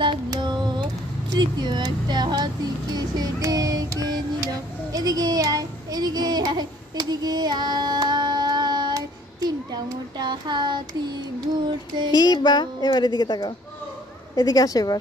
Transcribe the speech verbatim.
লাগলো তৃতীয় একটা হাতিকে সে ডেকে নিল, এদিকে আয় এদিকে আয় এদিকে আয়। তিনটা মোটা হাতি ঘুরতে, এবার এদিকে তাকাও, এদিকে আসে এবার।